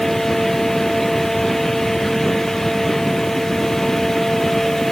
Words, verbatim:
(no speech)